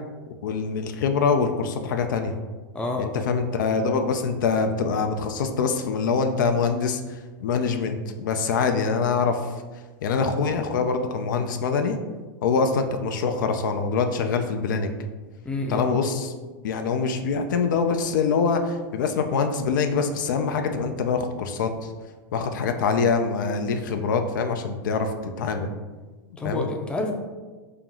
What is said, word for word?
والخبره والكورسات حاجه تانية. اه. انت فاهم، انت يا دوبك بس انت بتبقى متخصصت بس في لو انت مهندس مانجمنت بس عادي. يعني انا اعرف، يعني انا اخويا اخويا برضو كان مهندس مدني. هو اصلا كان مشروع خرسانه ودلوقتي شغال في البلاننج. طالما امم. بص، يعني هو مش بيعتمد هو بس اللي هو بيبقى اسمك مهندس بلاننج بس بس اهم حاجه تبقى انت باخد كورسات، باخد حاجات عاليه، ما- ليك خبرات، فاهم، عشان تعرف تتعامل. طب فاهم. انت عارف